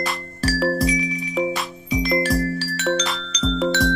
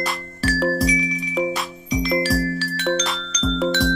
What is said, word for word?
(no speech)